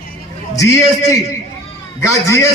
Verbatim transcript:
GST గా GST